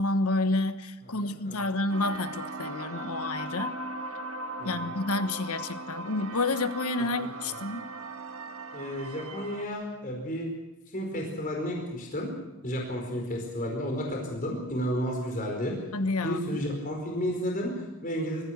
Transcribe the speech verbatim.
falan böyle konuşma tarzlarını zaten çok seviyorum, o ayrı. Hı Yani hı. güzel bir şey gerçekten. Ümit, bu arada Japonya'ya neden gitmiştin? Ee, Japonya'ya e, bir film festivaline gitmiştim. Japon Film Festivali'ne. Ona katıldım. İnanılmaz güzeldi. Hadi Bir ya. sürü Japon filmi izledim ve İngiliz